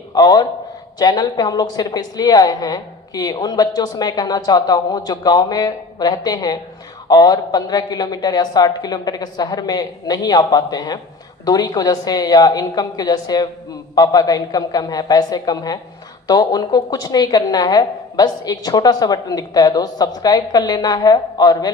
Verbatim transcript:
और चैनल पे हम लोग सिर्फ इसलिए आए हैं कि उन बच्चों से मैं कहना चाहता हूँ जो गांव में रहते हैं और पंद्रह किलोमीटर या साठ किलोमीटर के शहर में नहीं आ पाते हैं दूरी की वजह से या इनकम की वजह से, पापा का इनकम कम है, पैसे कम है, तो उनको कुछ नहीं करना है, बस एक छोटा सा बटन दिखता है दोस्त, सब्सक्राइब कर लेना है और